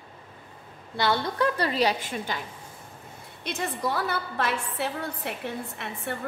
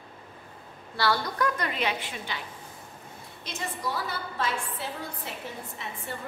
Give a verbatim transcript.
Now look at the reaction time. It has gone up by several seconds and several